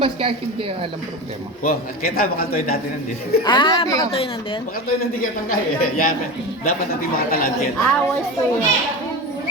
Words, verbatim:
Mas kaya hindi alam problema. Wow, kita makaltoy dati nandito. Ah, makaltoy nandito? Makaltoy nandito kaya tangkay. Yan, dapat natin makatalagyan. Ah, what's to yun?